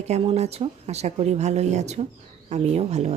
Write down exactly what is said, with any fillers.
কেমন আছো? আশা করি ভালোই আছো, আমিও ভালো